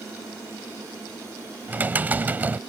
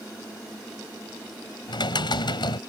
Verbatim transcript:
(no speech)